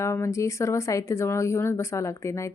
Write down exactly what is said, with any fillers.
म्हणजे सर्व साहित्य जवळ घेऊनच बसावं लागते, नाही